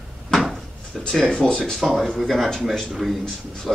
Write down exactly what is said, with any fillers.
The T A four sixty-five, we're going to actually measure the readings from the flow